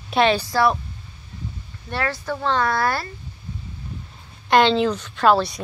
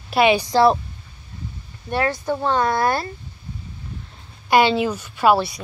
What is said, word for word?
Okay, so there's the one, and you've probably seen